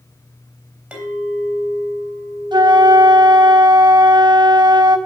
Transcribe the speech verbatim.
(no speech)